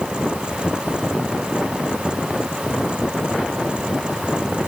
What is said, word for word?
(no speech)